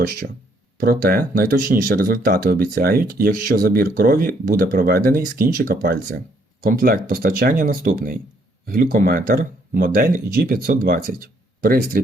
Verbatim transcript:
тощо. Проте, найточніші результати обіцяють, якщо забір крові буде проведений з кінчика пальця. Комплект постачання наступний. Глюкометр, модель джі п'ятсот двадцять. Пристрій